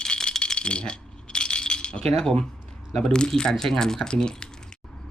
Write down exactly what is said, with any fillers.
นี่ฮะโอเคนะผมเรามาดูวิธีการใช้งานครับทีนี้